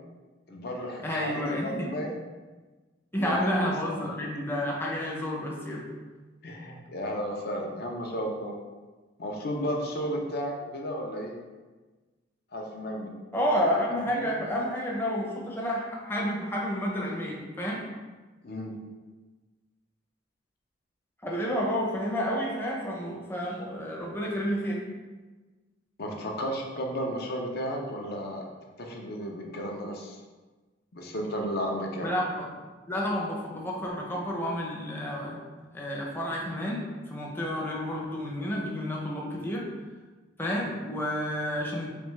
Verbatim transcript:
البر الحمام ايوه. اللي هناك. يا عم لا، انا بهزر مني، ده حاجه هزار بس كده. يا اهلا وسهلا يا عم، ما شاء الله. مبسوط بقى في الشغل بتاعك وكده ولا ايه؟ حاسس انك بت... اه، اهم حاجه اهم حاجه ان انا مبسوط عشان انا حابب حابب الماده العلميه، فاهم. مم. حاببها بقى وفاهمها قوي، فاهم. فم... فربنا كرمني فيها. ما بتفكرش تكبر المشروع بتاعك ولا تكتفي ب- بالكلام ده بس، بالسنتر اللي عندك يعني؟ لا ب... لا طبعا بف... بفكر اكبر واعمل آه، آه، فرع كمان في منطقه قريبه برضه مننا، بيجي منها طلاب كتير، فاهم. وعشان